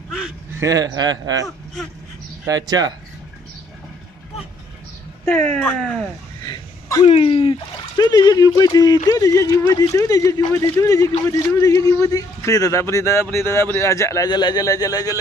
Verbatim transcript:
अच्छा Perintah, perintah, perintah, perintah. Ajak lah, ajak lah, ajak lah, ajak lah.